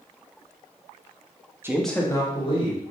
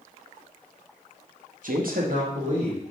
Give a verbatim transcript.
James had not believed